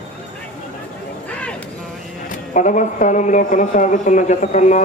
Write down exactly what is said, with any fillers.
పదవ స్థానంలో కొనసాగుతున్న జత కన్నా